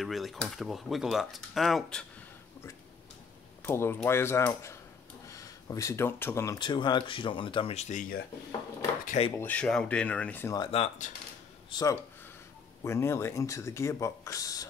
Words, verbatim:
Really comfortable. Wiggle that out, pull those wires out. Obviously don't tug on them too hard because you don't want to damage the, uh, the cable, the shrouding or anything like that. So we're nearly into the gearbox.